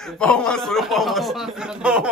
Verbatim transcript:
Palmas, palmas.